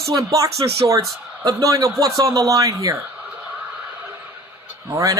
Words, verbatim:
in boxer shorts of knowing of what's on the line here. All right,